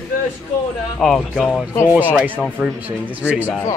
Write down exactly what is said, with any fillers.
First corner. Oh god, horse racing on fruit machines. It's really bad.